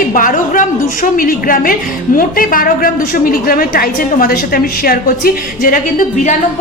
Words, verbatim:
বারো গ্রাম দুশো মিলিগ্রামের মোটে বারো গ্রাম দুশো মিলিগ্রামের টাইজেন তোমাদের সাথে আমি শেয়ার করছি, যেটা কিন্তু বিরানব্বই